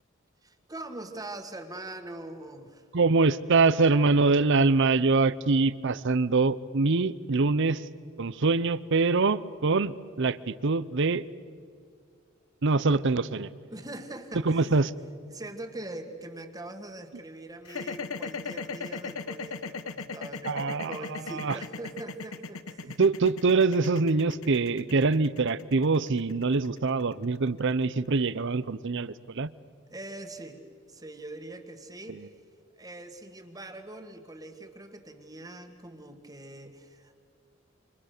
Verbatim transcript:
¿Cómo estás, hermano? ¿Cómo estás, hermano del alma? Yo aquí pasando mi lunes con sueño, pero con la actitud de... No, solo tengo sueño. ¿Tú cómo estás? Siento que, que me acabas de describir a mí cualquier día de cuando estaba jovencito. Ah, ¿tú, tú, tú eres de esos niños que, que eran hiperactivos y no les gustaba dormir temprano y siempre llegaban con sueño a la escuela? Eh, sí, sí, yo diría que Sí. sí. Eh, sin embargo, el colegio creo que tenía como que